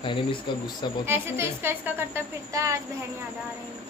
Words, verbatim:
Finally इसका गुस्सा बहुत, ऐसे तो इसका इसका करता फिरता है, आज बहन याद आ रही है।